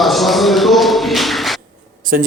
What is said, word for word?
आश्वासन देतो.